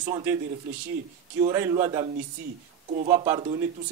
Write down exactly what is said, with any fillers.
sont en train de réfléchir, qu'il y aura une loi d'amnistie, qu'on va pardonner tous ces